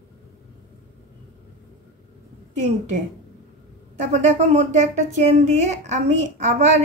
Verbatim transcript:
তিনটে। তারপর দেখো মধ্যে একটা চেন দিয়ে আমি আবার